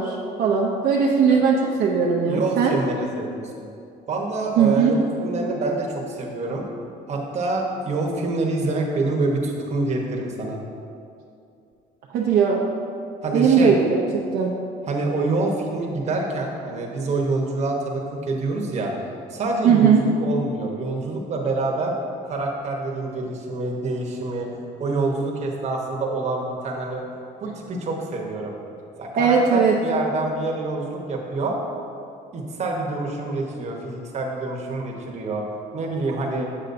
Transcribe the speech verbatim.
falan. Böyle filmleri ben çok seviyorum ya. Yol Sen? filmlerini seviyorsun. Valla Hı e, hı. yol filmlerini ben de çok seviyorum. Hatta yol filmleri izlemek benim böyle bir tutkum diyebilirim sana. Hadi ya. Hani Benim de şey, öyle gerçekten. hani o yol filmi giderken e, biz o yolculuğa tanıklık ediyoruz ya. Sadece Hı hı. yolculuk olmuyor. Yolculukla beraber karakterlerin gelişimi, değişimi, o yolculuk esnasında olan biten hani bu tipi çok seviyorum. Mesela Evet karakter bir evet. yerden bir yere yolculuk yapıyor. İçsel bir dönüşüm geçiriyor, fiziksel bir dönüşüm geçiriyor. Ne bileyim hani